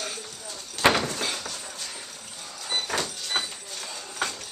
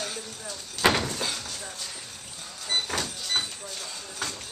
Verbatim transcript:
(no speech)